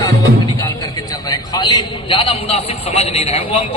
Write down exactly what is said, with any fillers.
निकाल करके चल रहे हैं, खाली ज्यादा मुनासिब समझ नहीं रहे वो हमको